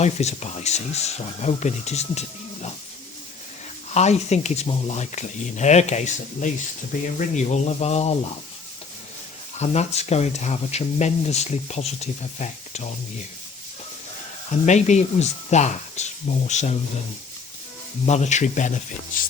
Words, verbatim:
Life is a Pisces, so I'm hoping it isn't a new love. I think it's more likely, in her case at least, to be a renewal of our love. And that's going to have a tremendously positive effect on you. And maybe it was that, more so than monetary benefits,